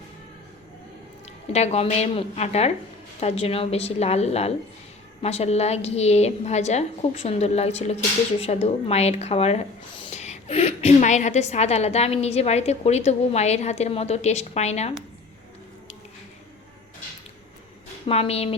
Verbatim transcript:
এটা গমের আটার, তার জন্য বেশি লাল লাল। মাশাআল্লাহ ঘিয়ে ভাজা, খুব সুন্দর লাগছিল খেতে, সুস্বাদু। মায়ের খাবার, মায়ের হাতের স্বাদ আলাদা। আমি নিজে বাড়িতে করি, তবু মায়ের হাতের মতো টেস্ট পাই না। মামি